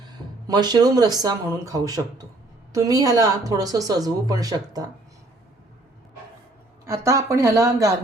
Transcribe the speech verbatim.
Mushroom रस्सा म्हणून खाऊ शकतो. तुम्ही ह्याला थोडंसं सजवू पण शकता. आता आपण ह्याला गार